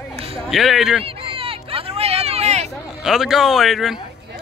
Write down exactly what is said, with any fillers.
Get Adrian. Other way, other way. Other goal, Adrian.